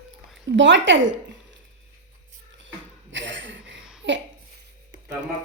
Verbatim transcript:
bottle